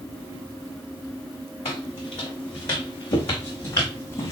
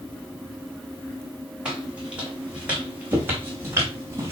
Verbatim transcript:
(no speech)